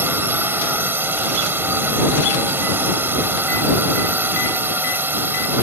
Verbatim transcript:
(no speech)